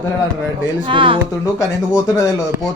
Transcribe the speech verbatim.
daily school పోతుండు కానీ ఎందుకు పోతున్నది